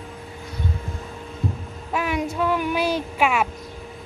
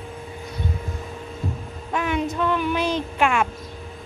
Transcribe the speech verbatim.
บ้านช่องไม่กลับ